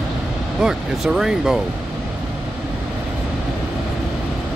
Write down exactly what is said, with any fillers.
Look, it's a rainbow.